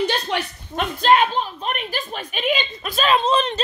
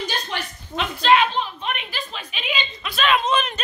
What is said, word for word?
this place. I'm sorry, I'm voting this place, idiot. I'm sorry, I'm voting this